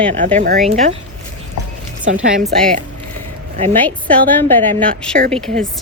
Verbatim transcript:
and other moringa. Sometimes I I might sell them, but I'm not sure because